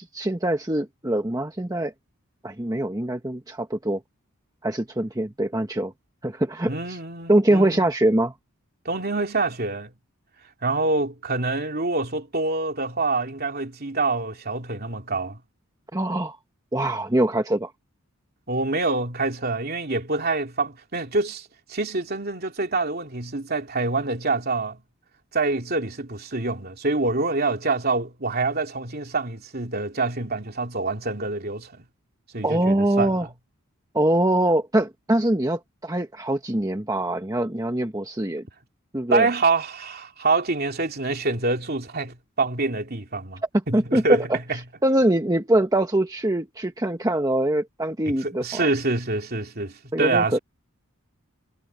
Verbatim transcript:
现在是冷吗？现在哎没有，应该跟差不多，还是春天，北半球。嗯冬天会嗯，下雪吗？冬天会下雪，然后可能如果说多的话，应该会积到小腿那么高。哦，哇，你有开车吧？我没有开车啊，因为也不太方，没有，就是其实真正就最大的问题是在台湾的驾照在这里是不适用的，所以我如果要有驾照，我还要再重新上一次的驾训班，就是要走完整个的流程，所以就觉得算了。哦哦，但但是你要待好几年吧？你要你要念博士也，对不对？待好好几年，所以只能选择住在方便的地方嘛。对，但是你你不能到处去去看看哦，因为当地的话是是是是是是，对啊，